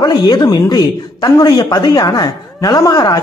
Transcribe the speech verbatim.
கவலை ஏதுமின்றி தன்னுடைய பதியான நலமகாராஜா